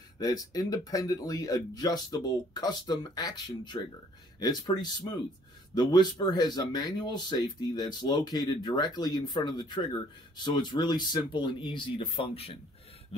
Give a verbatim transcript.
that's independently adjustable custom action trigger. It's pretty smooth. The Whisper has a manual safety that's located directly in front of the trigger, so it's really simple and easy to function.